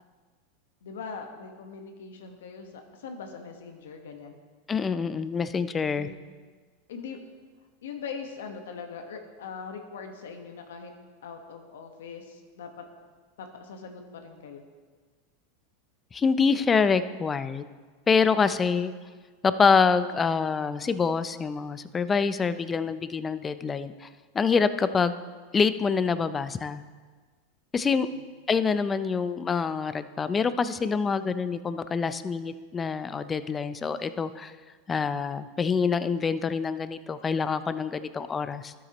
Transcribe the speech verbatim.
'Di ba may communication kayo sa saan ba sa Messenger, ganyan? Mm, mm, Messenger. Hindi yun ba is ano talaga er ah, required sa inyo na kahit out of office dapat tata sasagot pa rin kayo? Hindi siya required, pero kasi kapag, ah, si boss, yung mga supervisor biglang nagbigay ng deadline, ang hirap kapag late mo na nababasa. Kasi ayun na naman yung mangangarag ka. Meron kasi silang mga gano'n, eh, kumbaga last minute na, oh, deadline. So eto, ah, pahingi ng inventory ng ganito, kailangan ko ng ganitong oras.